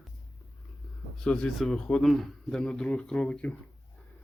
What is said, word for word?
Все, звідси виходимо, йдемо до других кроликів.